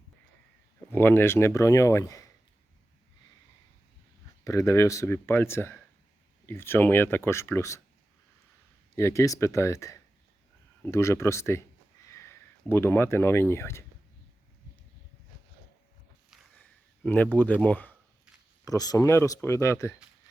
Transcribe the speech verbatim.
Вони ж не броньовані. Придавив собі пальця. І в цьому є також плюс. Який, спитаєте? Дуже простий. Буду мати новий ніготь. Не будемо про сумне розповідати.